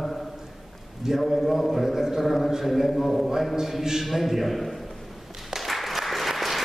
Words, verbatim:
białego redaktora naczelnego Whitefish Media.